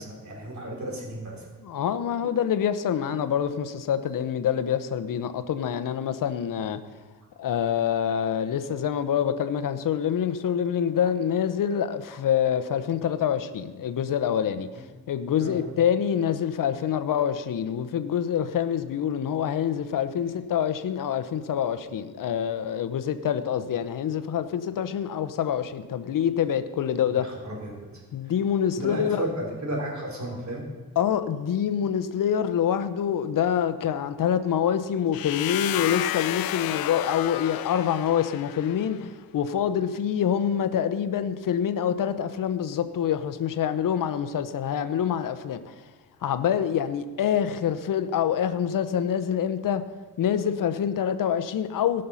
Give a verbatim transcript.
يعني هم عملوا ثلاث سنين مثلا. اه، ما هو ده اللي بيحصل معانا برضه في مسلسلات الانمي، ده اللي بيحصل بينقطولنا. يعني انا مثلا آه آه لسه زي ما بقول بكلمك عن سولو ليفلينج. سولو ليفلينج ده نازل في في ألفين وتلاتة وعشرين الجزء الاولاني، الجزء امم. الثاني نازل في ألفين وأربعة وعشرين، وفي الجزء الخامس بيقول ان هو هينزل في ألفين وستة وعشرين او ألفين وسبعة وعشرين. آه الجزء الثالث قصدي، يعني هينزل في ألفين وستة وعشرين او سبعة وعشرين. طب ليه تبعد كل ده يا وده؟ خبر ابيض، ديمون ده الواحد سلاير. يتفرج بعد كده على حاجه خلصانه، فاهم؟ اه، ديمون سلاير لوحده ده كان ثلاث مواسم وفيلمين، ولسه الموسم الرا- او يعني اربع مواسم وفيلمين، وفاضل فيه هم تقريبا فيلمين او ثلاث افلام بالظبط ويخلص. مش هيعملوهم على مسلسل، هيعملوهم على افلام. عبال يعني اخر فيلم او اخر مسلسل نازل امتى؟ نازل في ألفين وتلاتة وعشرين او